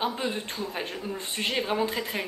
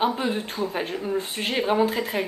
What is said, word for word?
un peu de tout en fait. Le sujet est vraiment très très